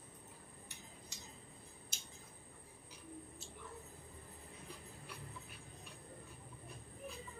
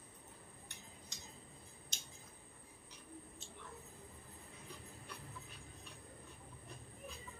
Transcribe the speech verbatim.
(no speech)